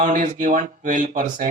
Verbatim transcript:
Is given twelve percent.